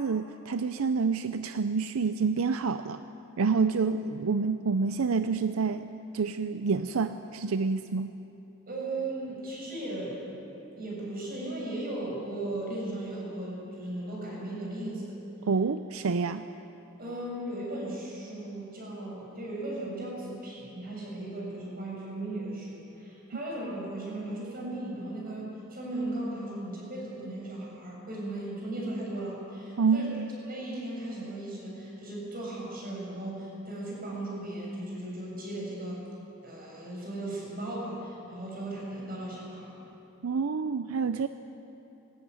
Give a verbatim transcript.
它就相当于是一个程序已经编好了，然后就我们我们现在就是在就是演算，是这个意思吗？嗯，其实也也不是，因为也有过历史上也有过就是能够改命的例子。哦，谁呀？嗯，有一本书叫，就有一个人叫子平，他写了一本就是关于这个命理的书。他是怎么回事呢？他去算命，然后那个算命的人告诉他说，你这辈子不可能有小孩儿，为什么呢？你做孽做太多了。所以说他哦，从那一天开始就一直就是做好事儿，然后就去帮助别人，就就就就积累这个呃所谓的福报吧。然后最后他得到了小孩儿。哦，还有这。